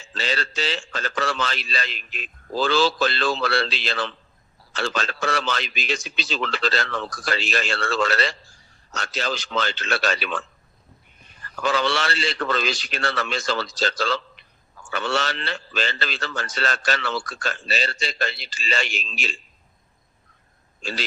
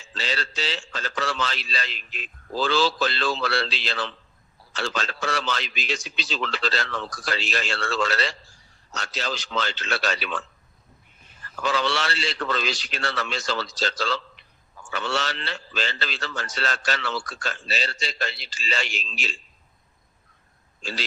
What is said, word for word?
നേരത്തെ ഫലപ്രദമായില്ല എങ്കിൽ ഓരോ കൊല്ലവും അത് എന്ത് ചെയ്യണം, അത് ഫലപ്രദമായി വികസിപ്പിച്ചു കൊണ്ടുവരാൻ നമുക്ക് കഴിയുക എന്നത് വളരെ അത്യാവശ്യമായിട്ടുള്ള കാര്യമാണ്. അപ്പൊ റമദാനിലേക്ക് പ്രവേശിക്കുന്ന നമ്മെ സംബന്ധിച്ചിടത്തോളം റമദാനിന് വേണ്ട വിധം മനസ്സിലാക്കാൻ നമുക്ക് നേരത്തെ കഴിഞ്ഞിട്ടില്ല എങ്കിൽ എന്ത്